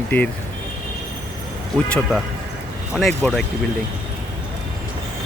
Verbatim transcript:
বিল্ডিংটির উচ্চতা অনেক বড় একটি বিল্ডিং।